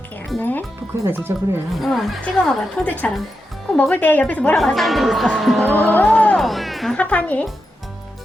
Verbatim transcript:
네. 포크에다 직접 그려요. 어, 찍어 먹어요. 푸드처럼. 꼭 먹을 때 옆에서 뭐라고 하는 사람들이 있어. 어, 핫하니?